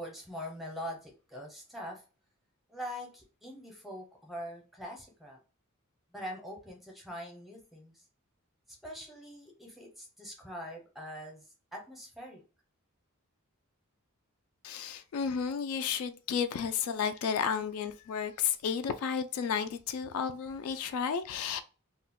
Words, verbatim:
towards more melodic uh, stuff like indie folk or classic rock. But I'm open to trying new things, especially if it's described as atmospheric. Mm-hmm. You should give his selected ambient works eighty-five to ninety-two album a try.